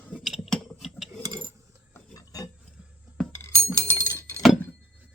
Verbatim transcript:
(no speech)